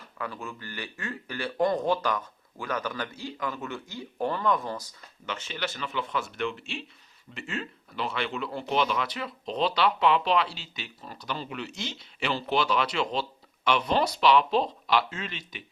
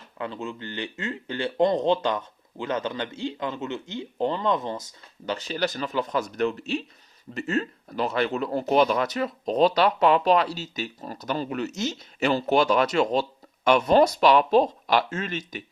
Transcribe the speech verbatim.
غنقولوا باللي او اللي اون روطار، ولا هضرنا باي غنقولوا اي اون افونس. داكشي علاش هنا في لافراز بداو باي بأو، دونك غيقولوا اون كوادراتور روطار بارابور ا unité. نقدروا نقولوا اي اي اون كوادراتور افونس بارابور ا unité.